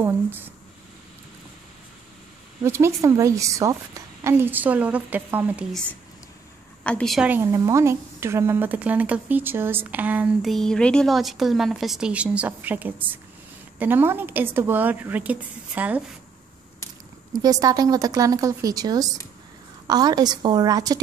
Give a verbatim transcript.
bones, which makes them very soft and leads to a lot of deformities. I'll be sharing a mnemonic to remember the clinical features and the radiological manifestations of rickets. The mnemonic is the word rickets itself. We are starting with the clinical features. R is for ratchet